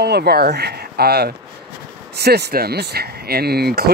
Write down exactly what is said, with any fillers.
all of our uh, systems, including